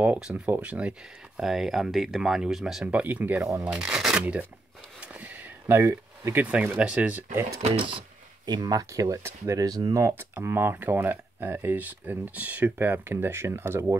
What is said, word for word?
box, unfortunately, uh, and the, the manual is missing, but you can get it online if you need it. Now, the good thing about this is it is immaculate. There is not a mark on it. Uh, it is in superb condition as it was